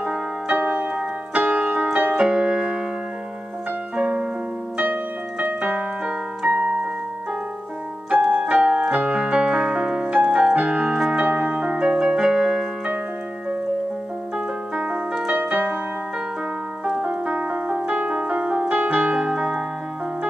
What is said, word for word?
(no speech)